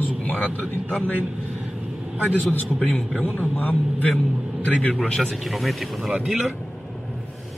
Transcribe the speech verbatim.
cum arată din thumbnail. Haideți să o descoperim împreună. Avem trei virgulă șase kilometri până la dealer.